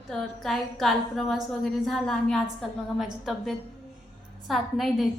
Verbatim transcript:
तर काय काल प्रवास वगैरे झाला आणि आजकाल बघा माझी तब्येत साथ नाही देत.